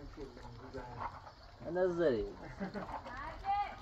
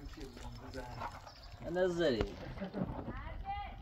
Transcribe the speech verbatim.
نظری